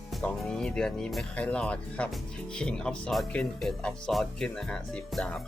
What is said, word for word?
กองนี้เดือนนี้ไม่ค่อยรอดครับ King of Swords ขึ้น Ace of Swords ขึ้นนะฮะสิบดาบ